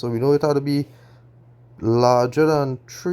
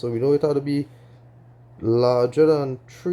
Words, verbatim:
So we know it had to be larger than three.